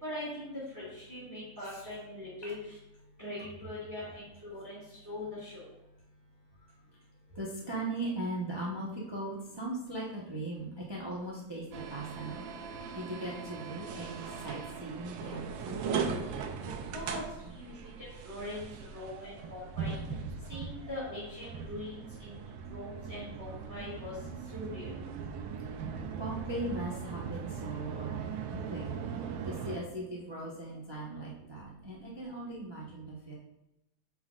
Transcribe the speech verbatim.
But I think the freshly made pasta in Little Trattoria in Florence stole the show. Tuscany and the Amalfi Coast sounds like a dream. I can almost taste the pasta now. Did you get to do any sightseeing there? Of course, we visited Florence, Rome, and Pompeii. Seeing the ancient ruins in Rome and Pompeii was surreal. Pompeii must have been so like to see a city frozen in time like that, and I can only imagine the fear.